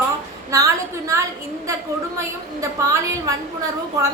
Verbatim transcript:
நாளுக்கு நாள் இந்த கொடுமையும் இந்த பாலியல் வன்புணர்வும் குழந்தை